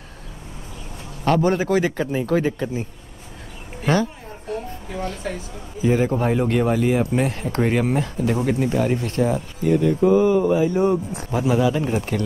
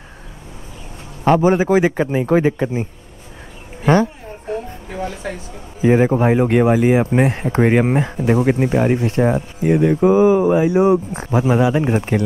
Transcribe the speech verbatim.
आप बोले थे कोई दिक्कत नहीं, कोई दिक्कत नहीं है। ये वाले साइज के, ये देखो भाई लोग, ये वाली है अपने एक्वेरियम में। देखो कितनी प्यारी फिश है यार, ये देखो भाई लोग, बहुत मजा आता है इनके साथ खेलने।